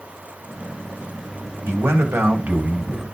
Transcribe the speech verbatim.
He went about doing good.